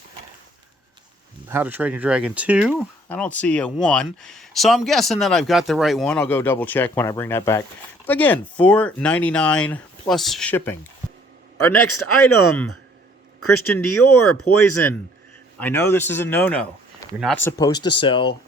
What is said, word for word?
How to Train Your Dragon two. I don't see a one. So I'm guessing that I've got the right one. I'll go double check when I bring that back. Again, four ninety-nine plus shipping. Our next item, Christian Dior Poison. I know this is a no-no. You're not supposed to sell